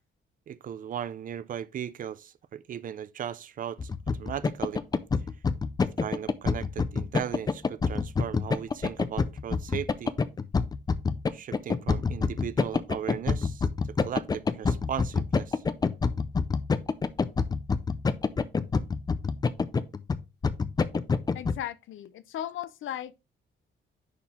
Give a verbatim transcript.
You could warn nearby vehicles or even adjust routes automatically. That kind of connected intelligence could transform how we think about road safety, shifting from individual awareness to collective responsiveness. Exactly. It's almost like